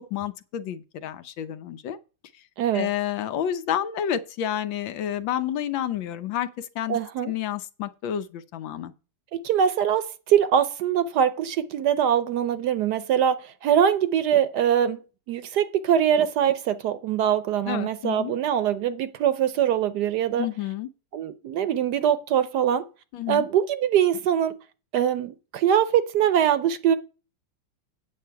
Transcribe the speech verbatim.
çok mantıklı değil bir kere her şeyden önce. Evet. Eee, o yüzden evet, yani, eee, ben buna inanmıyorum. Herkes kendi Hı hı. stilini yansıtmakta özgür tamamen. Peki, mesela stil aslında farklı şekilde de algılanabilir mi? Mesela herhangi biri, emm, yüksek bir kariyere sahipse toplumda algılanan, Evet. Hı mesela hı. bu ne olabilir? Bir profesör olabilir ya Hı da, hı. ımm, ne bileyim, bir doktor falan. Hı hı. Eee, bu gibi bir insanın, emm, kıyafetine veya dış gör